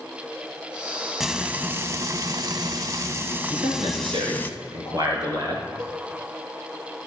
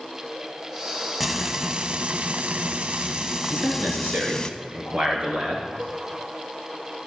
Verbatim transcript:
"Is that necessary?" inquired the lad.